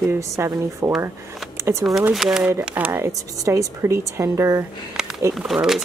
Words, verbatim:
two seventy-four. It's really good. Uh, it stays pretty tender. It grows